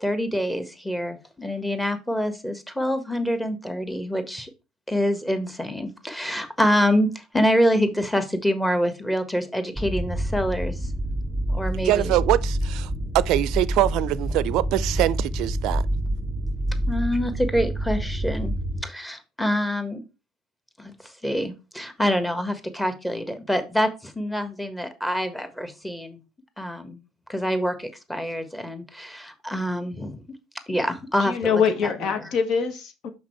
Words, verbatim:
thirty days here, and Indianapolis is twelve thirty, which is insane. Um, and I really think this has to do more with realtors educating the sellers, or maybe... Jennifer, what's... Okay, you say twelve thirty. What percentage is that? Uh, that's a great question. Um, let's see. I don't know. I'll have to calculate it. But that's nothing that I've ever seen, because um, I work expireds. And um, yeah, I'll have to. Do you know what your active is?